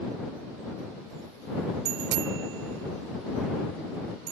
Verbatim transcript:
(no speech)